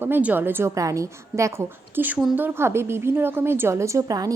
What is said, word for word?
রকমের জলজ প্রাণী। দেখো কি সুন্দরভাবে বিভিন্ন রকমের জলজ প্রাণী